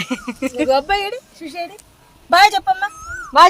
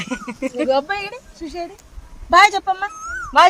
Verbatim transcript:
అబ్బాయి సుషేడి బాయ్ చెప్పమ్మా. బాయ్.